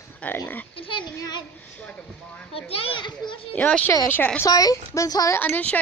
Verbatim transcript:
I don't know. Yeah, I'll show you, I'll show you. Sorry, but sorry, I didn't show you.